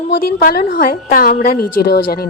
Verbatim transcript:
জন্মদিন পালন হয় তা আমরা নিজেরাও জানি না।